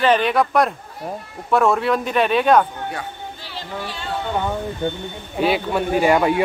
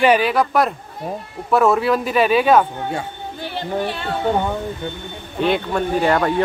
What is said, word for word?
रह रहे ऊपर ऊपर और भी मंदिर रह रहे क्या? हो गया एक मंदिर है भाई।